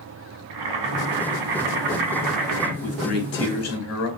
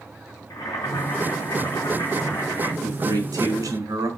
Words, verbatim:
Three twos in a row.